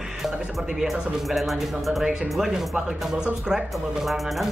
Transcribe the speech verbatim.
Tapi seperti biasa sebelum kalian lanjut nonton reaction gue, jangan lupa klik tombol subscribe, tombol berlangganan,